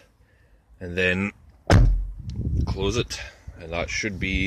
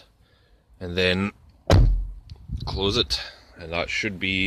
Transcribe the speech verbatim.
and then close it, and that should be